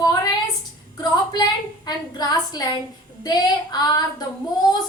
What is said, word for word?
forest, cropland and grassland, they are the most